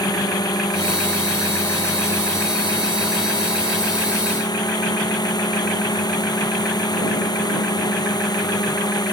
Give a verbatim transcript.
(no speech)